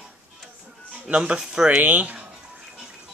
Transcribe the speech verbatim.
Number three.